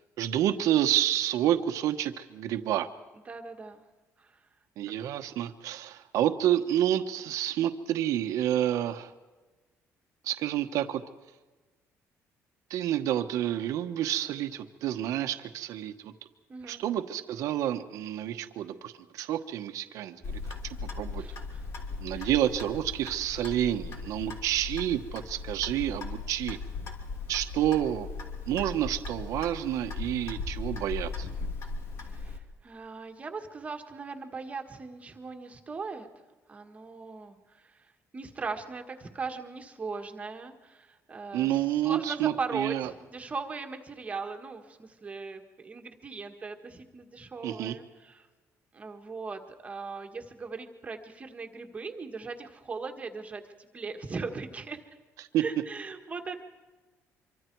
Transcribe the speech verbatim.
Ждут, э, свой кусочек гриба. Да-да-да. Ясно. А вот, э, ну вот смотри, э, скажем так вот, ты иногда вот, э, любишь солить, вот ты знаешь, как солить. Вот Мгм. что бы ты сказала, м, новичку? Допустим, пришел к тебе мексиканец, говорит: "Хочу попробовать наделать русских солений. Научи, подскажи, обучи". Что нужно, что важно и чего бояться? А, я бы сказала, что, наверно, бояться ничего не стоит. Оно не страшное, так скажем, не сложное. Э, Ну вот сложно смотря запороть, дешевые материалы, ну, в смысле, ингредиенты относительно Мгм. дешевые. Э, вот. А если говорить про кефирные грибы, не держать их в холоде, а держать в тепле всё-таки. Вот эт